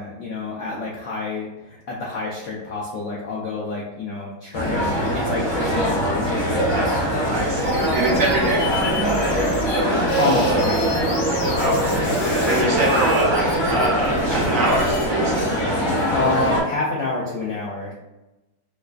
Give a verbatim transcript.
you know, at like high at the highest strength possible. Like I'll go like, you know, church. It's like and it's every day. Almost every day. And you said for what, like uh, an hour? Um, half an hour to an hour.